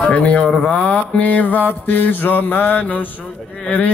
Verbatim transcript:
Εν Ιορδάνη βαπτιζομένος σου Κύριε.